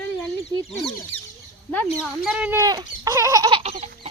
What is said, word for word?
అన్ని తీస్తుంది నన్ను అందరూ